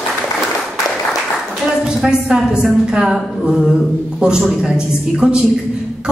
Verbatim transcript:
Teraz, proszę Państwa, piosenka Urszuli Kaleckiej, Kocik.